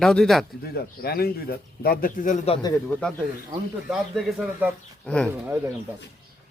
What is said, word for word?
দাও দুই দাঁত দুই দাঁত রানিং দুই দাঁত দাঁত দেখতে চাইলে দাঁত দেখে দিব দাঁত দেখেন আমি তো দাঁত দেখে ছাড়া দাঁত হ্যাঁ এই দেখেন দাঁত